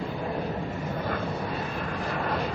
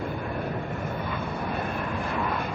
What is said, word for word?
(no speech)